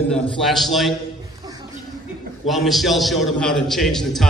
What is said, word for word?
The flashlight while Michelle showed him how to change the tire.